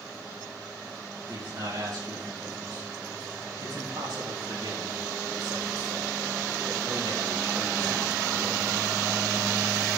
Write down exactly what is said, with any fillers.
Please not ask for forgiveness. It's impossible to forgive me.